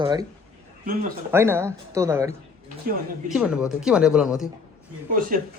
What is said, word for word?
अगाडि होइन त्योभन्दा अगाडि के भन्नुभएको थियो के भनेर बोलाउनु भएको थियो